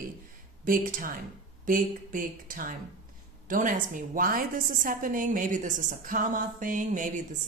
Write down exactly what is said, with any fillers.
Big time. Big, big time. Don't ask me why this is happening. Maybe this is a karma thing. Maybe this